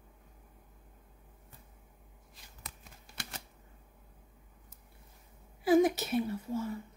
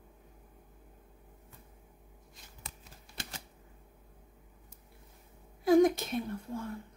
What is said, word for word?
And the King of Wands.